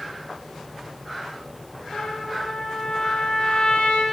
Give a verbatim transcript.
(no speech)